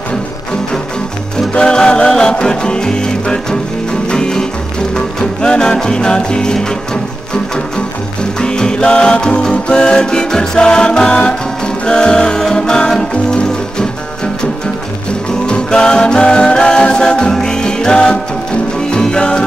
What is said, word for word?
Utalala petit, petit, menanti-nanti. Bila ku pergi bersama temanku, bukan merasa gembira, dia